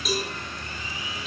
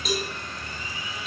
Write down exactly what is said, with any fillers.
(no speech)